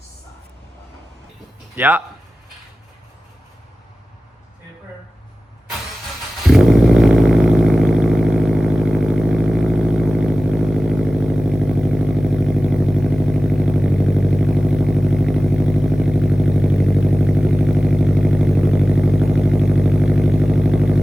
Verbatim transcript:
Yeah. Paper.